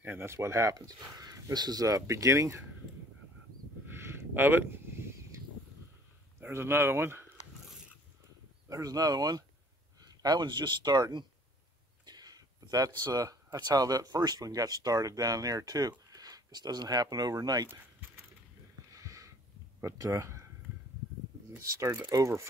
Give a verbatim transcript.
And that's what happens. This is a beginning of it. There's another one. There's another one. That one's just starting. But that's uh, that's how that first one got started down there too. This doesn't happen overnight. But uh, it started to overflow.